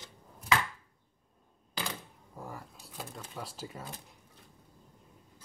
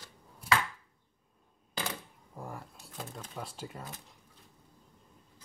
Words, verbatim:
Alright, take the plastic out.